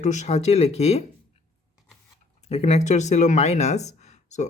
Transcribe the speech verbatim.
একটু সাজিয়ে লিখি। এখানে অ্যাকচুয়ালি ছিল মাইনাস, সো